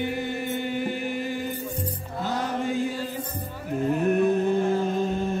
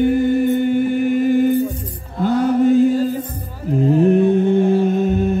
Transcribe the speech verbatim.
ஆவியே